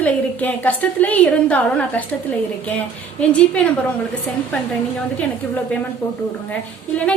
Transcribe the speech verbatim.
இருக்கேன், கஷ்டத்திலே இருந்தாலும் நான் கஷ்டத்துல இருக்கேன், என் ஜிபே நம்பர் உங்களுக்கு சென்ட் பண்றேன், நீங்க வந்துட்டு எனக்கு இவ்வளவு பேமெண்ட் போட்டு விடுங்க, இல்லைன்னா